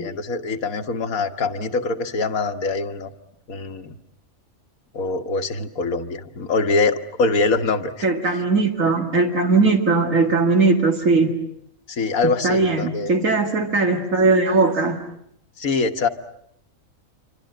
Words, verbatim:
Y, entonces, y también fuimos a Caminito, creo que se llama, donde hay uno, un, o, o ese es en Colombia. Olvidé, olvidé los nombres. El Caminito, el Caminito, el Caminito, sí. Sí, algo Está así. bien, donde- que queda cerca del estadio de Boca. Sí, exacto.